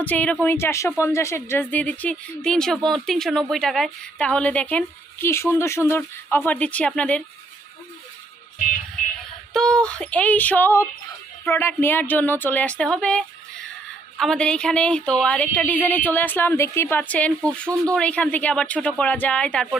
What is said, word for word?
হচ্ছে এইরকমই চারশো পঞ্চাশের ড্রেস দিয়ে দিচ্ছি তিনশো তিনশো নব্বই টাকায়। তাহলে দেখেন কি সুন্দর সুন্দর অফার দিচ্ছি আপনাদের। তো এই সব প্রোডাক্ট নেওয়ার জন্য চলে আসতে হবে আমাদের এইখানে। তো আর একটা ডিজাইনে চলে আসলাম, দেখতেই পাচ্ছেন খুব সুন্দর। এইখান থেকে আবার ছোট করা যায়, তারপর